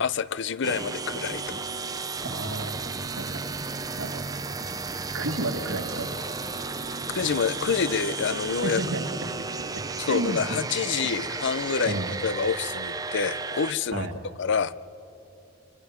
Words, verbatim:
朝くじぐらいまで暗いと。くじまで暗い。くじまで、くじであのようやくそうだからはちじはんぐらいに例えばオフィスに行って、オフィスの窓から